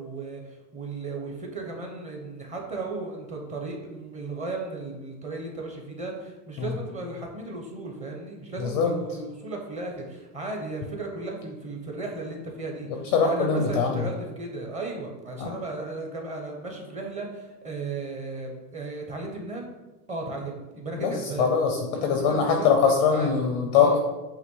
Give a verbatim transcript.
والفكره كمان ان حتى لو انت الطريق الغايه من الطريق اللي انت ماشي فيه ده مش لازم تبقى حتميه الوصول، فاهمني؟ مش لازم وصولك في الاخر، عادي. هي الفكره كلها في, في الرحله اللي انت فيها دي. بصراحه انا مثلا اشتغلت في كده، ايوه، عشان انا انا ماشي في رحله اتعلمت منها، اه اتعلمت، يبقى انا كده بس خلاص انت كسبان حتى لو خسران طاقه.